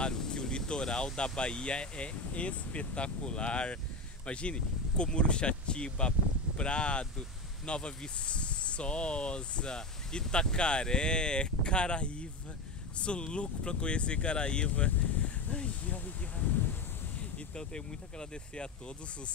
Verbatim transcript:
Claro que o litoral da Bahia é espetacular. Imagine Comuruxatiba, Prado, Nova Viçosa, Itacaré, Caraíva. Sou louco para conhecer Caraíva. Ai, ai, ai. Então tenho muito a agradecer a todos os